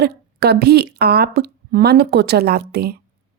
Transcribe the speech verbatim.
कभी आप मन को चलाते